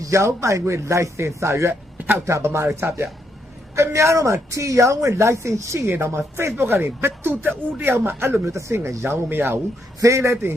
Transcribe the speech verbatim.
ရောင်းပိုင်ခွင့် license စာရွက်ထောက်ထားပမာချပြခင်ဗျားတို့မှာထီရောင်းခွင့် license ရှိရင်တော့မှ Facebook ကနေဘယ်သူတဦးတယောက်မှအဲ့လိုမျိုးတစ်ဆင့်ကရောင်းလို့မရဘူးဈေးလည်းတင်